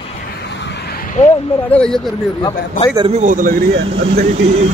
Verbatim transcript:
ओ अंदर आने भैया गर्मी हो रही है भाई, गर्मी बहुत लग रही है अंदर ही।